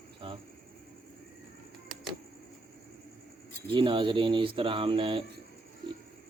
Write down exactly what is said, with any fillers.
जी नाज़रीन, इस तरह हमने